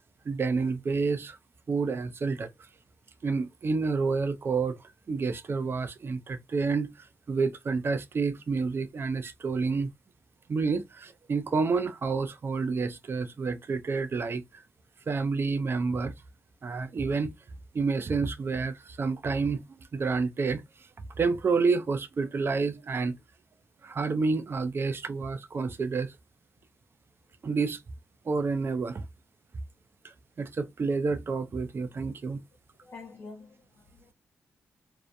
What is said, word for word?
Daniel pays food and shelter. In, in a royal court, Gester was entertained with fantastic music and strolling meals. In common household, guests were treated like family members. Uh, even emissions were sometimes granted. Temporarily hospitalized and harming a guest was considered dishonorable. It's a pleasure talk with you. Thank you. Thank you.